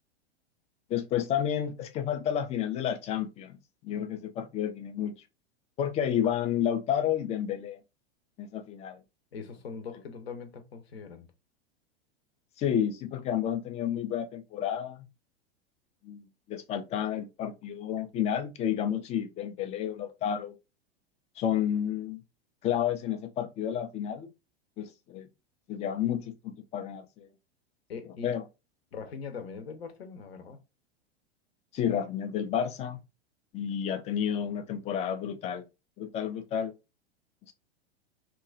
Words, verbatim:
Después también es que falta la final de la Champions. Yo creo que ese partido define mucho. Porque ahí van Lautaro y Dembélé en esa final. Esos son dos que tú también estás considerando. Sí, sí, porque ambos han tenido muy buena temporada. Les falta el partido final, que digamos si Dembélé o Lautaro son claves en ese partido de la final, pues eh, se llevan muchos puntos para ganarse el Eh, y trofeo. Rafinha también es del Barcelona, ¿verdad? Sí, Rafinha es del Barça y ha tenido una temporada brutal, brutal, brutal.